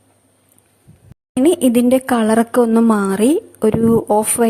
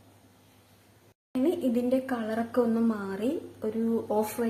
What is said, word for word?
ഇനി ഇതിൻ്റെ കളറൊക്കെ ഒന്ന് മാറി ഒരു ഓഫ്